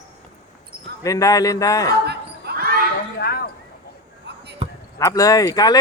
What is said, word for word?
เล่นได้เล่นได้รับเลยการเล่น